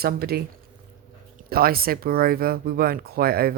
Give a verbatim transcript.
somebody that I said we're over. We weren't quite over.